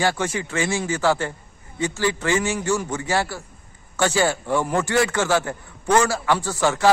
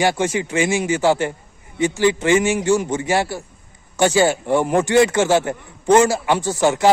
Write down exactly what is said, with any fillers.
भुरग्यांक कशी ट्रेनिंग दिता ते इतली ट्रेनिंग दिवन भुरग्यांक कशें मोटिवेट करता ते पूण आमचो सरकार